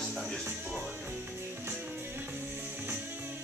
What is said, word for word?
Там есть было.